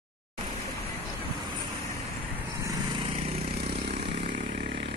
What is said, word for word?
(no speech)